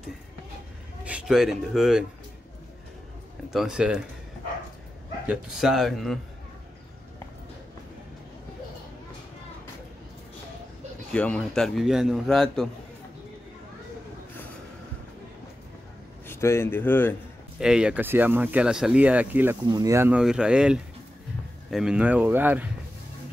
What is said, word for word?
straight in the hood. Entonces, ya tú sabes, ¿no? Aquí vamos a estar viviendo un rato. Straight in the hood. Hey, ya casi vamos aquí a la salida de aquí, la comunidad Nuevo Israel, en mi nuevo hogar.